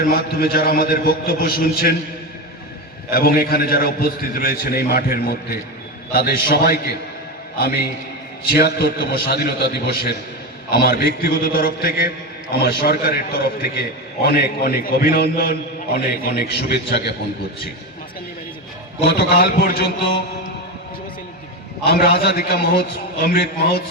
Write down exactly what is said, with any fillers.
মাধ্যমে যারা আমাদের বক্তব্য শুনছেন এবং এখানে যারা উপস্থিত রয়েছেন এই মাঠের মধ্যে, তাদের সবাইকে আমি ছিয়াত্তরতম স্বাধীনতা দিবসের আমার ব্যক্তিগত তরফ থেকে, আমার সরকারের তরফ থেকে অনেক অনেক অভিনন্দন, অনেক অনেক শুভেচ্ছা জ্ঞাপন করছি। গতকাল পর্যন্ত আমরা আজাদী কা অমৃত মহোৎসব